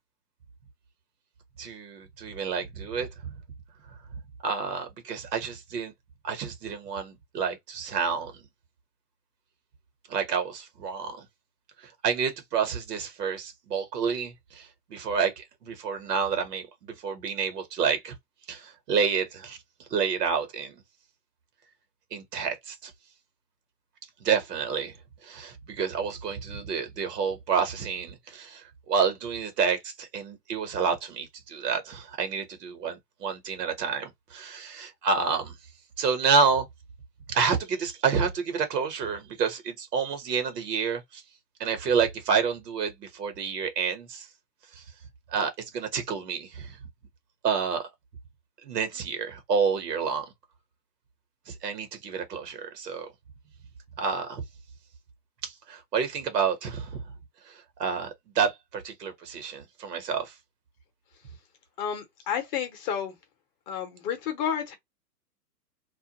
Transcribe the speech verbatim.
to to even like do it, uh because I just didn't I just didn't want like to sound like I was wrong. I needed to process this first vocally before I c- before now that I'm able, before being able to like lay it lay it out in in text. Definitely, because I was going to do the the whole processing while doing the text, and it was allowed to me to do that. I needed to do one one thing at a time. Um, so now I have to get this. I have to give it a closure because it's almost the end of the year, and I feel like if I don't do it before the year ends, uh, it's gonna tickle me uh, next year all year long. I need to give it a closure. So, uh, what do you think about uh, that particular position for myself? Um, I think so. Um, with regards